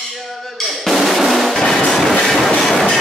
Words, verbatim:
(no speech)